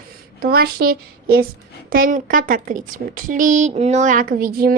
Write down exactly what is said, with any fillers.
to właśnie jest ten kataklizm, czyli no jak widzimy